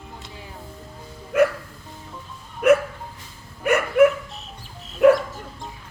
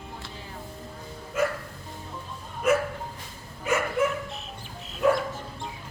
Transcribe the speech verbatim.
(no speech)